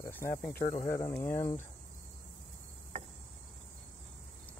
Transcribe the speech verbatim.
A snapping turtle head on the end.